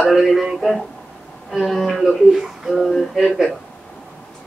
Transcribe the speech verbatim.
අදවල වෙන එක ලොකු හෙල්ප් එකක්.